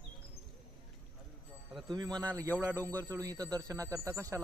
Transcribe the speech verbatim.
आता तुम्ही म्हणाल एवढा डोंगर चढून इथं दर्शना करता कशाला